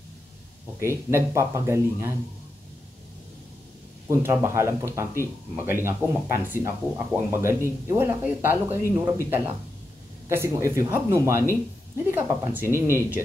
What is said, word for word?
Okay? Nagpapagalingan. Kung trabahalang importante, magaling ako, mapansin ako, ako ang magaling. Eh wala kayo, talo kayo ni Nora Bitala. Kasi kung if you have no money, hindi ka papansinin ni